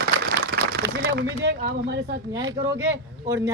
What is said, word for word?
इसलिए उम्मीद है आप हमारे साथ न्याय करोगे और